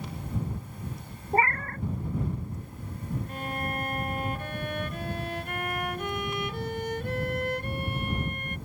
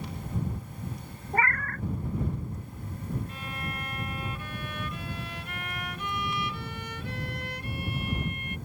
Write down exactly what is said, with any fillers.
(no speech)